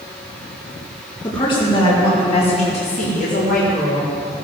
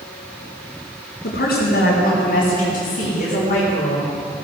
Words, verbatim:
The person that I want the messenger to see is a white girl